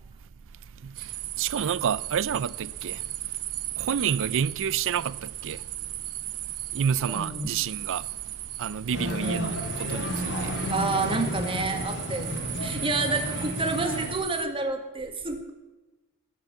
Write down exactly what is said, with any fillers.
しかもなんかあれじゃなかったっけ、本人が言及してなかったっけ、イム様自身があのビビの家のことについて。ああなんかねあって、いやーだからこっからマジでどうなるんだろうってすっ